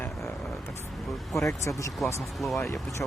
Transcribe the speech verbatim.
корекція дуже класно впливає. Я почав